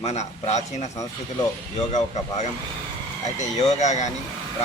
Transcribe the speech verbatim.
మన ప్రాచీన సంస్కృతిలో యోగా ఒక భాగం. అయితే యోగా కానీ